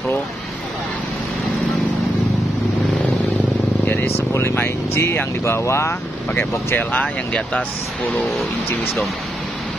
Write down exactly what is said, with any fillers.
Pro. Jadi sepuluh lima inci yang di bawah pakai box C L A, yang di atas sepuluh inci Wisdom.